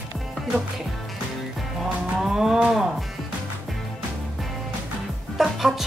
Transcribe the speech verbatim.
이렇게. 아, 딱 받쳐